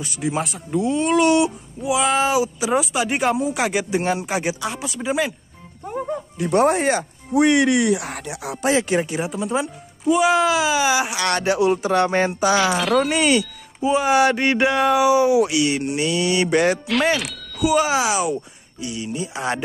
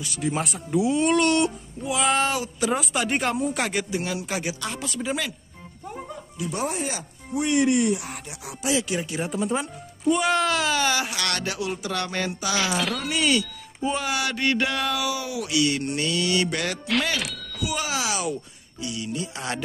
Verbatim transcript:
Terus dimasak dulu. Wow, terus tadi kamu kaget dengan kaget apa, Spiderman? Di bawah ya? Wih, ada apa ya kira-kira, teman-teman? Wah, ada Ultraman Taro nih. Wadidaw, ini Batman. Wow, ini ada